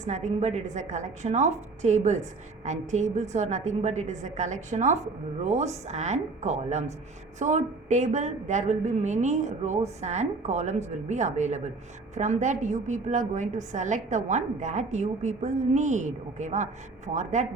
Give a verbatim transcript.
is nothing but it is a collection of tables, and tables are nothing but it is a collection of rows and columns. So table, there will be many rows and columns will be available. From that you people are going to select the one that you people need. Okay, wow. For that